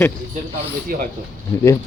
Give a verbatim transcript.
এর থেকে আরো বেশি হয়তো।